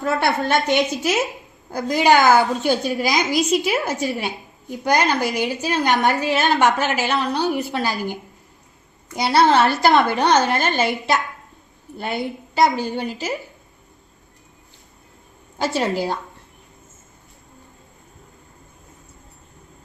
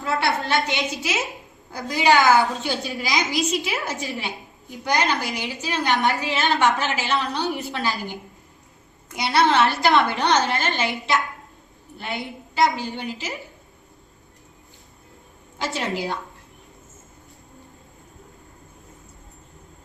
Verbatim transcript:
புரோட்டா ஃபுல்லாக தேய்ச்சிட்டு பீடா பிடிச்சி வச்சுருக்கிறேன், வீசிட்டு வச்சுருக்கிறேன். இப்போ நம்ம இதை எடுத்து நம்ம மருதியெல்லாம் நம்ம அப்பளக்கட்டையெல்லாம் ஒன்றும் யூஸ் பண்ணாதீங்க, ஏன்னா அழுத்தமாக போய்டும். அதனால் லைட்டாக லைட்டாக அப்படி இது பண்ணிவிட்டு வச்சிட வேண்டியதுதான்.